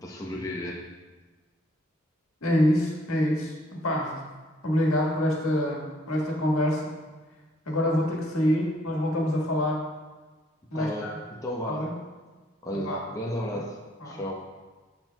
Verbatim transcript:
para sobreviver. É isso, é isso. Epá, obrigado por esta, por esta conversa. Agora vou ter que sair, nós voltamos a falar Tá mais bem, tarde, então está vá. bem? Olha, Vá, grande abraço. vá. Tchau.